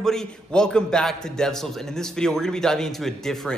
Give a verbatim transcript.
Everybody, welcome back to DevSlopes, and in this video we're going to be diving into a different